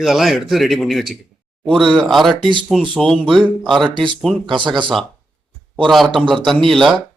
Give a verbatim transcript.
இதெல்லாம் எடுத்து ரெடி பண்ணி வச்சுக்கணும். ஒரு அரை டீஸ்பூன் சோம்பு, அரை டீஸ்பூன் கசகசா, ஒரு அரை டம்ளர் தண்ணியில்